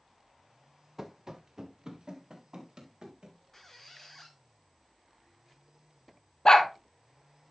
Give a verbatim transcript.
(no speech)